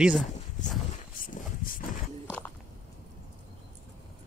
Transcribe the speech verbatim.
Лиза.